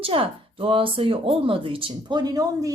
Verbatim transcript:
Doğal sayı olmadığı için polinom değil.